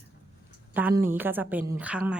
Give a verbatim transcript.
ด้านนี้ก็จะเป็นข้างใน